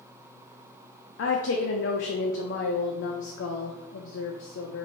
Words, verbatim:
I've taken a notion into my old numbskull, observed Silver.